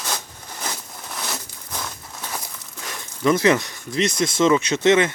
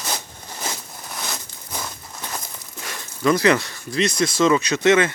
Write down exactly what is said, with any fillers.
Донфенг двісті сорок чотири